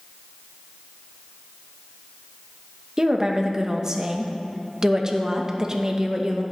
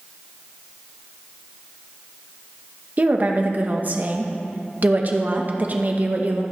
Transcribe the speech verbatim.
You remember the good old saying, do what you want, that you may do what you